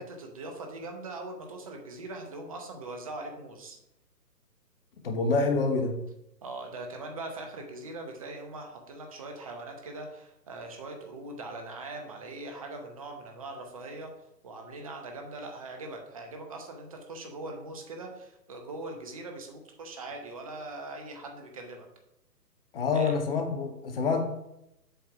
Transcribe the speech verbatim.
حتة الضيافة دي جامدة، أول ما توصل الجزيرة هتلاقيهم أصلا بيوزعوا عليهم موز. طب والله حلو قوي ده. اه ده كمان بقى في آخر الجزيرة بتلاقي هما حاطين لك شوية حيوانات كده، آه شوية قرود على نعام على أي حاجة من نوع من أنواع الرفاهية، وعاملين قاعدة جامدة. لا هيعجبك، هيعجبك أصلا إن أنت تخش جوه الموز كده، جوه الجزيرة بيسيبوك تخش عادي ولا أي حد بيكلمك. اه انا آه، سمعت سمعت